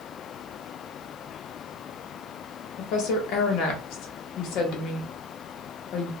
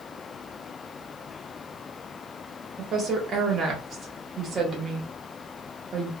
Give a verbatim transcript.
"Professor Aronnax," he said to me, "are you